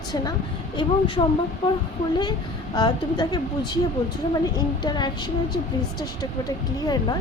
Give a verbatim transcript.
হচ্ছে না এবং সম্ভবপর হলে তুমি তাকে বুঝিয়ে বলছো না, মানে ইন্টারঅ্যাকশনের যে ব্রিজটা সেটা খুব একটা ক্লিয়ার নয়।